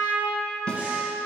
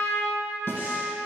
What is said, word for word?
(no speech)